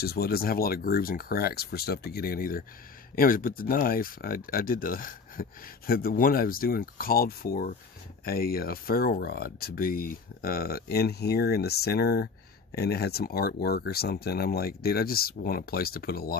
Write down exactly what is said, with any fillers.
as well. It doesn't have a lot of grooves and cracks for stuff to get in either. Anyways, but the knife, I, I did the the one I was doing called for a uh, ferrule rod to be uh, in here in the center, and it had some artwork or something. I'm like, dude, I just want a place to put a light.